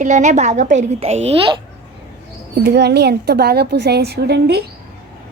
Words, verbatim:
మట్టిలోనే బాగా పెరుగుతాయి. ఇదిగోండి ఎంత బాగా పూసాయో చూడండి.